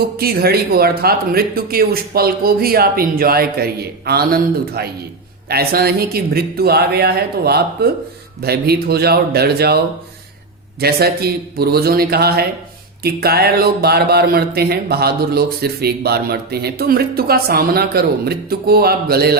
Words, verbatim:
दुख की घड़ी को अर्थात मृत्यु के उस पल को भी आप इंजॉय करिए, आनंद उठाइए। ऐसा नहीं कि मृत्यु आ गया है तो आप भयभीत हो जाओ, डर जाओ। जैसा कि पूर्वजों ने कहा है कि कायर लोग बार बार मरते हैं, बहादुर लोग सिर्फ एक बार मरते हैं। तो मृत्यु का सामना करो, मृत्यु को आप गले